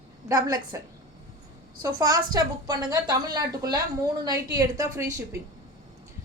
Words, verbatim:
Double XL. So ஃபாஸ்ட்டாக book பண்ணுங்கள். தமிழ்நாட்டுக்குள்ளே மூணு நைட்டி எடுத்தால் ஃப்ரீ ஷிப்பிங்.